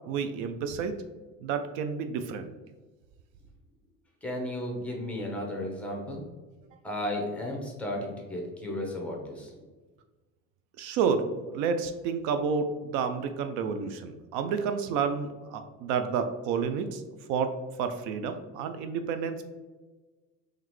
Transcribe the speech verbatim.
we emphasize that can be different. Can you give me another example? I am starting to get curious about this. Sure, let's think about the American Revolution. Americans learned uh, that the colonists fought for freedom and independence